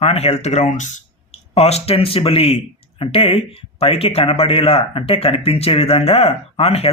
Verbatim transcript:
On health grounds. ఆస్టెన్సిబలీ అంటే పైకి కనబడేలా అంటే కనిపించే విధంగా, ఆన్ హెల్త్